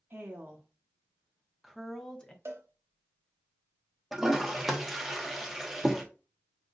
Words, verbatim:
ale, curled and